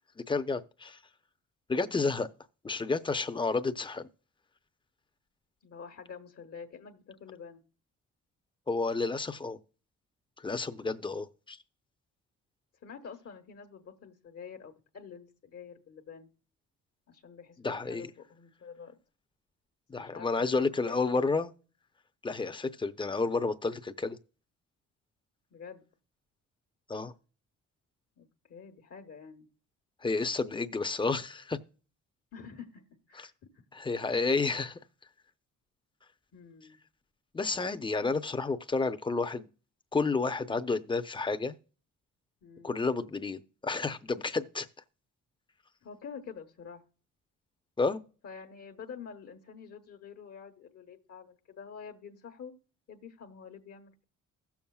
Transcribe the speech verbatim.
دي كده رجعت رجعت زهق، مش رجعت عشان أعراض انسحاب. اللي هو حاجة مسلية كأنك بتاكل لبان. هو للأسف اه للأسف بجد اه سمعت أصلا إن في ناس بتبطل السجاير أو بتقلل السجاير باللبان عشان بيحسوا ده بالسلام في حقيقي بقهم طول الوقت. ده حقيقي ما أنا عايز أقول لك إن أول مرة، لا هي افكتيف ده، أنا أول مرة بطلت كان كده. بجد؟ اه اوكي، دي حاجة يعني. هي قصة من إج بس اه هي حقيقية. مم. بس عادي يعني، أنا بصراحة مقتنع إن كل واحد كل واحد عنده إدمان في حاجة، مم. وكلنا مدمنين ده بجد. هو كده كده بصراحة. اه فيعني بدل ما الإنسان يجادج غيره ويقعد يقول له ليه بتعمل كده، هو يا بينصحه يا بيفهم هو ليه بيعمل كده.